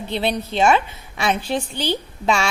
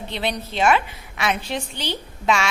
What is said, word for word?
given here: anxiously, bad,